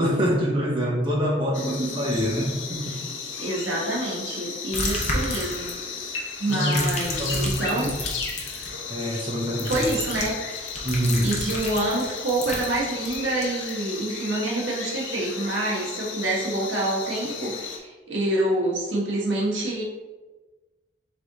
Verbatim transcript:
De dois anos, toda a porta você saía, né? Exatamente, isso mesmo. Mas, então, é, foi isso, né? Uhum. E de um ano ficou a coisa mais linda e, enfim, não me arrependo de ter feito. Mas, se eu pudesse voltar ao tempo, eu simplesmente